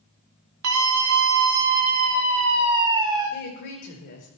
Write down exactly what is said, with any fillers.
They agreed to this,